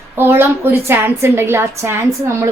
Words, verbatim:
ഓളം ഒരു ചാൻസ് ഉണ്ടെങ്കിൽ ആ ചാൻസ് നമ്മൾ